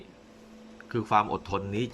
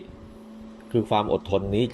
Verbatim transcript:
คือความอดทนนี้